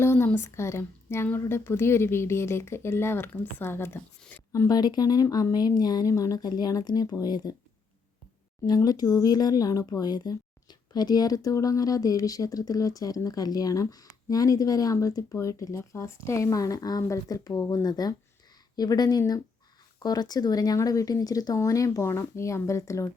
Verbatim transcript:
Hello നമസ്കാരം, ഞങ്ങളുടെ പുതിയൊരു വീഡിയോയിലേക്ക് എല്ലാവർക്കും സ്വാഗതം. അമ്പാടിക്കണ്ണനും അമ്മയും ഞാനുമാണ് കല്യാണത്തിന് പോയത്. ഞങ്ങൾ ടൂ വീലറിലാണ് പോയത്. പരിയാരത്തുകുളങ്ങര ദേവീക്ഷേത്രത്തിൽ വെച്ചായിരുന്നു കല്യാണം. ഞാൻ ഇതുവരെ അമ്പലത്തിൽ പോയിട്ടില്ല, ഫസ്റ്റ് ടൈമാണ് ആ അമ്പലത്തിൽ പോകുന്നത്. ഇവിടെ നിന്നും കുറച്ച് ദൂരം, ഞങ്ങളുടെ വീട്ടിൽ നിന്ന് ഇച്ചിരി തോനെയും പോകണം ഈ അമ്പലത്തിലോട്ട്.